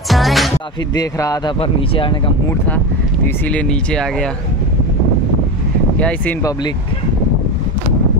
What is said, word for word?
काफ़ी देख रहा था पर नीचे आने का मूड था तो इसीलिए नीचे आ गया। क्या ही सीन पब्लिक।